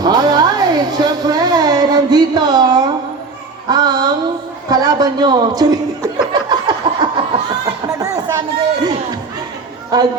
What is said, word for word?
Alright, syempre, nandito ang kalaban nyo. Nag-isa, nag-isa.